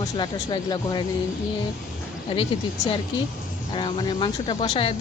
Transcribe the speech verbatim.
মশলা টশলা এগুলো ঘরে নিয়ে রেখে দিচ্ছি আর কি। আর মানে মাংসটা বসায়